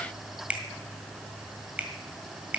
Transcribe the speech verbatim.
(no speech)